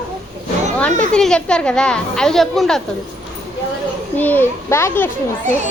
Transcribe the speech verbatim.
One two three చెప్తారు కదా, అవి చెప్పుకుంటూ వస్తుంది. ఈ భాగ్యలక్ష్మి